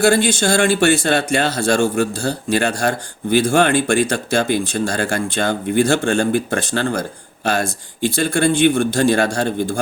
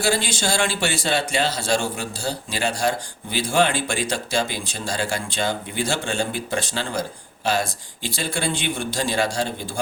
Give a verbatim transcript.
इचलकरंजी शहर आणि परिसरातल्या हजारो वृद्ध, निराधार, विधवा आणि परितक्त्या पेन्शनधारकांच्या विविध प्रलंबित प्रश्नांवर आज इचलकरंजी वृद्ध निराधार विधवा